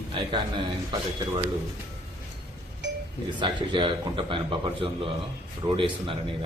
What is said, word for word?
icon infrastructure వాళ్ళు సాక్షి కుంట పైన buffer జోన్లో రోడ్ వేస్తున్నారని